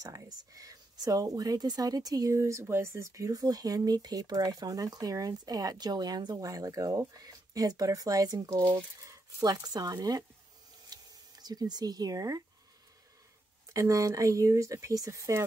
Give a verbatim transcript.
size. So what I decided to use was this beautiful handmade paper I found on clearance at Joann's a while ago. It has butterflies and gold flecks on it, as you can see here. And then I used a piece of fabric